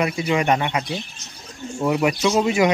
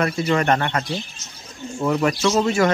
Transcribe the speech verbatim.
करके जो है दाना खाती है और बच्चों को भी जो है